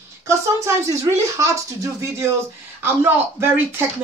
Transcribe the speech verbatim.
because sometimes it's really hard to do videos. I'm not very technical.